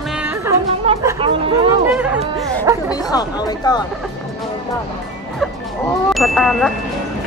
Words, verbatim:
แม่ค่ะน้องหมดเอาแล้วคือมีของเอาไว้ก่อนเอาไว้ก่อนโอ้มาตามนะ